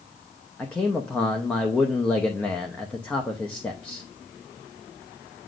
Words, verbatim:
I came upon my wooden-legged man at the top of his steps.